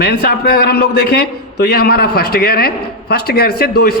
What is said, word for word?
Main shaft में अगर हम लोग देखें तो ये हमारा फर्स्ट गियर है। फर्स्ट गियर से दो